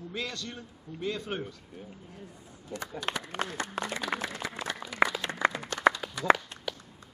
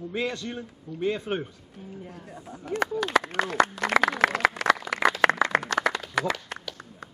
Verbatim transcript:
Hoe meer zielen, hoe meer vreugd. Ja.